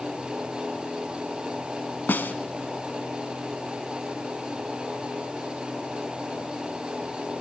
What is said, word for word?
(no speech)